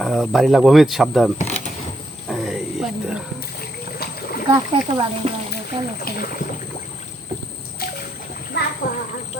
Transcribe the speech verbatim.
বাড়ি লাগবো অমিত, সাবধান। গাছটা তো বাড়ি লাগবে।